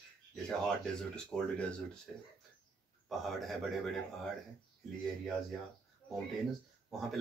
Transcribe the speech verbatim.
जैसे hot desserts, cold desserts है, पहाड़ है, बड़े बड़े पहाड़ हैं, हिली एरियाज या माउंटेन्स, वहाँ पे